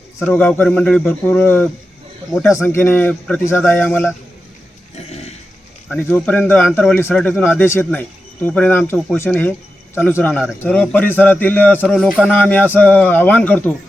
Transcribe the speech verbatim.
सर्व गावकरी मंडळी भरपूर मोठ्या संख्येने प्रतिसाद आहे आम्हाला आणि जोपर्यंत आंतरवाली सराटीतून आदेश येत नाही तोपर्यंत आमचं उपोषण हे चालूच राहणार आहे। सर्व परिसरातील सर्व लोकांना आम्ही असं आवाहन करतो